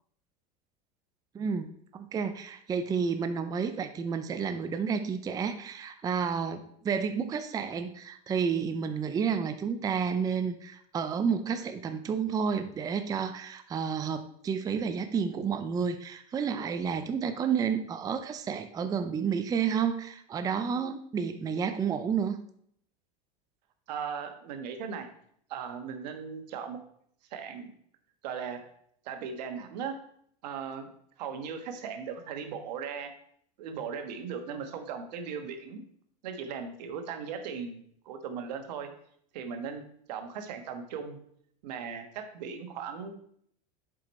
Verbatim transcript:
Ừm, ô vậy thì mình đồng ý, vậy thì mình sẽ là người đứng ra chi trả. Và về việc book khách sạn thì mình nghĩ rằng là chúng ta nên ở một khách sạn tầm trung thôi để cho, ờ, hợp chi phí và giá tiền của mọi người. Với lại là chúng ta có nên ở khách sạn ở gần biển Mỹ Khê hông? Ở đó đẹp mà giá cũng ổn nữa. Ờ, mình nghĩ thế này, ờ, mình nên chọn một sạn, gọi là, tại vì Đà Nẵng á, ờ, hầu như khách sạn đều có thể đi bộ ra đi bộ ra biển được, nên mình không cần một cái view biển, nó chỉ làm, kiểu, tăng giá tiền của tụi mình lên thôi. Thì mình nên chọn một khách sạn tầm trung mà cách biển khoảng